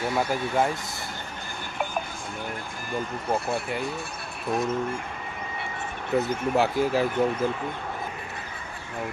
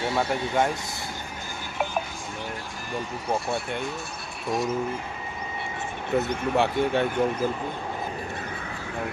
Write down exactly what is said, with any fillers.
જય માતાજી ગાઈસ, અમે ઉદલપુર પોકવાથી આવીએ. થોડું ઉત્તર જેટલું બાકી ગાઈસ જો ઉદલપુર